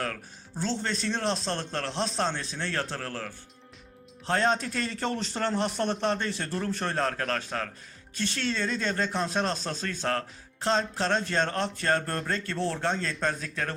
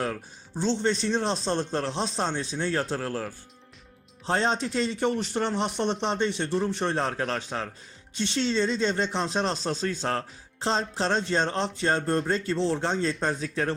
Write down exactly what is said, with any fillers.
Ruh ve sinir hastalıkları hastanesine yatırılır. Hayati tehlike oluşturan hastalıklarda ise durum şöyle arkadaşlar. Kişi ileri devre kanser hastasıysa kalp, karaciğer, akciğer, böbrek gibi organ yetmezlikleri